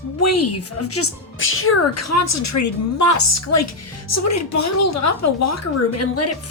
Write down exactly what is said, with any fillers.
wave of just pure concentrated musk, like someone had bottled up a locker room and let it